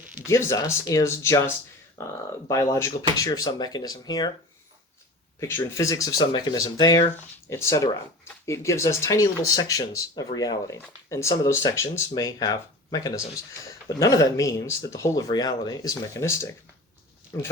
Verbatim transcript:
gives us is just a biological picture of some mechanism here, picture in physics of some mechanism there, et cetera. It gives us tiny little sections of reality, and some of those sections may have mechanisms. But none of that means that the whole of reality is mechanistic.